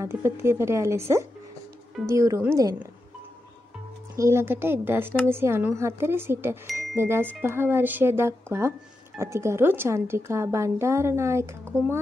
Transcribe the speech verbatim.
අධිපතිවරයා ලෙස දියුරුම් දෙන්න. ඊළඟට එක්දාස් නවසිය අනූහතර සිට දෙදාස් පහ වර්ෂය දක්වා අතිගරු චන්ද්‍රිකා බණ්ඩාරනායක කුමාරි